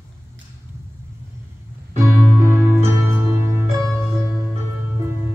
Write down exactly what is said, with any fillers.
(no speech)